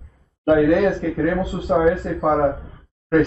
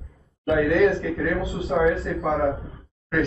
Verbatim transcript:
La idea es que queremos usar ese para